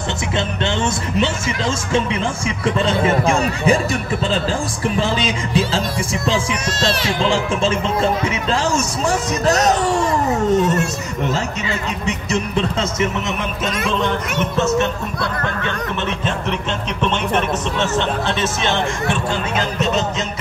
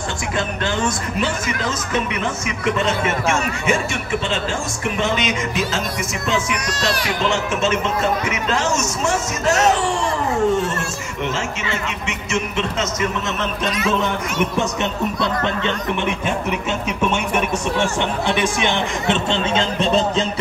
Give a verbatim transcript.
Saksikan Daus, masih Daus kombinasi kepada Herjun, Herjun kepada Daus kembali diantisipasi, tetapi bola kembali menghampiri Daus, masih Daus. Lagi-lagi Big Jun berhasil mengamankan bola, lepaskan umpan panjang kembali jatuh di kaki pemain dari kesebelasan Adesia. Pertandingan babak yang